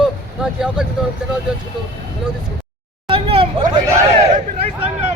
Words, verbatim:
నాకు అవకాశం తెలవాలి తెలుసుకుంటూ సెలవు తీసుకుంటాం.